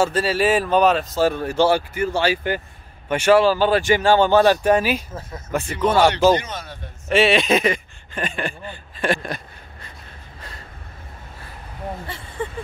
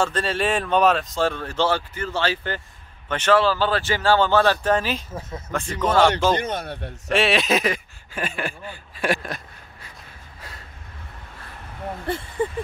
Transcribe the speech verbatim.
صار الدنيا ليل ما بعرف، صار الاضاءة كثير ضعيفة، فان شاء الله المرة الجاية بنعمل مقلب ثاني بس يكون على الضوء. ايه